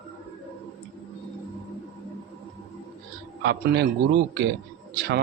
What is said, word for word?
अपने गुरु के क्षमा